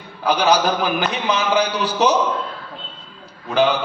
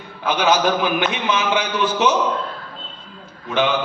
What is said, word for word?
अगर अधर्म नहीं मान रहा है तो उसको उड़ा